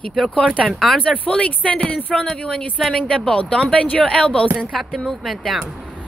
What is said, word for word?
Keep your core time. Arms are fully extended in front of you when you're slamming the ball. Don't bend your elbows and cut the movement down.